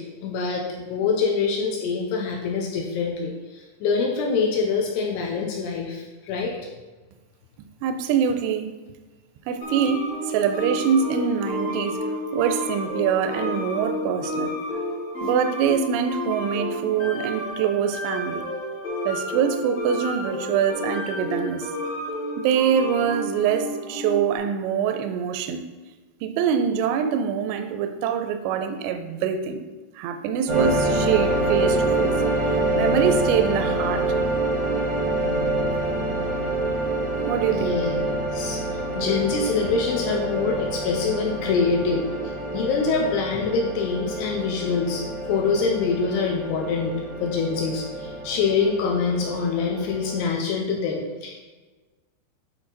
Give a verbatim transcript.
But both generations aim for happiness differently. Learning from each other can balance life, right? Absolutely. I feel celebrations in nineties were simpler and more personal. Birthdays meant homemade food and close family. Festivals focused on rituals and togetherness. There was less show and more emotion. People enjoyed the moment without recording everything. Happiness was shared face to face. Memories stayed in the heart. What do you think? Yes. Gen Z celebrations are more expressive and creative. Events are planned with themes and visuals. Photos and videos are important for Gen Zs. Sharing comments online feels natural to them.